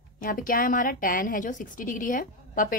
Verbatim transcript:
यहाँ पे क्या है, हमारा टेन है जो सिक्सटी डिग्री है,